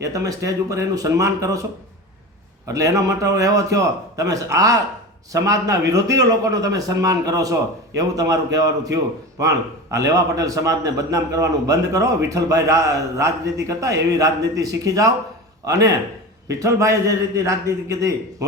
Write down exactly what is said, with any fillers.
એ તમે સ્ટેજ ઉપર એનું સન્માન કરો છો. એટલે એનો મતલબ એવો થયો તમે આ સમાજના વિરોધી લોકોનું તમે સન્માન કરો છો એવું તમારું કહેવાનું થયું. પણ આ લેવા પટેલ સમાજને બદનામ કરવાનું બંધ કરો. વિઠ્ઠલભાઈ રાજનીતિ કરતા એવી રાજનીતિ શીખી જાઓ. અને વિઠ્ઠલભાઈએ જે રીતની રાજનીતિ કીધી